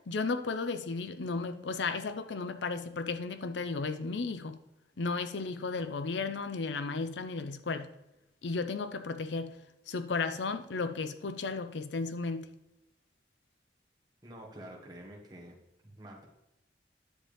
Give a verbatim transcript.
Yo no puedo decidir, no me, o sea, es algo que no me parece, porque a fin de cuentas digo, es mi hijo, no es el hijo del gobierno, ni de la maestra, ni de la escuela. Y yo tengo que proteger su corazón, lo que escucha, lo que está en su mente. No, claro, créeme que mata.